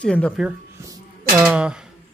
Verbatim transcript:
end up here. Uh,